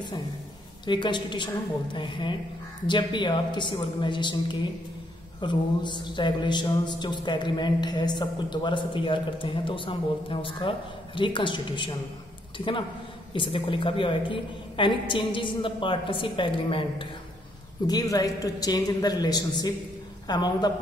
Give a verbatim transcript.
तो ये कॉन्स्टिट्यूशन हम बोलते हैं जब भी आप किसी ऑर्गेनाइजेशन के रूल्स रेगुलेशंस जो उसका एग्रीमेंट है सब कुछ दोबारा से तैयार करते हैं तो उसे हम बोलते हैं उसका रिकॉन्स्टिट्यूशन। ठीक है ना। इसे देखो लिखा भी हुआ है कि any changes in the partnership agreement give right to change in the relationship among the